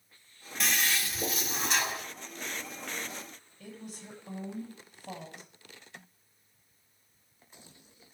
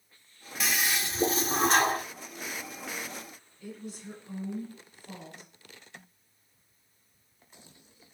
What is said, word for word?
It was her own fault.